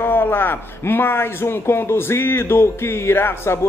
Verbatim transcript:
Mais um conduzido que irá saborear